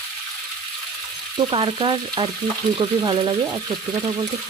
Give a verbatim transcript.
তো কার কার আর কি ফুলকপি ভালো লাগে, আর সত্যি কথা বলতে